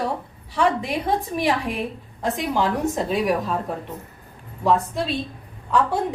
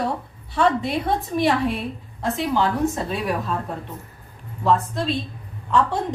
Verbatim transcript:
हा देहच मी आहे असे मानून सगळे व्यवहार करतो. वास्तविक आपण